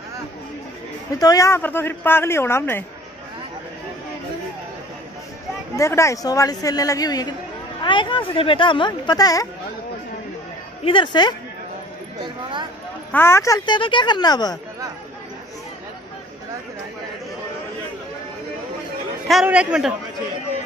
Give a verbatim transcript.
तो यहाँ पर तो फिर पागल ही होना हमने। देख ढाई सौ वाली सेलने लगी हुई है। आए कहाँ से थे बेटा हम, पता है? इधर से। हाँ चलते तो क्या करना अब। ठहरो एक मिनट।